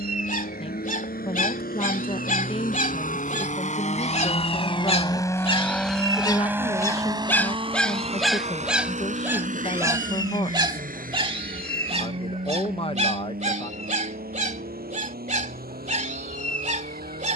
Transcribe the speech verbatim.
Walang planta engagement to continue drinking well. The evacuation could not become particular until she fell off her horse. In all my life,